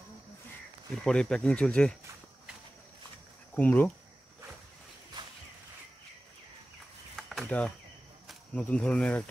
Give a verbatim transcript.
এরপরে প্যাকিং চলছে কুমড়ো, এটা নতুন ধরনের একটা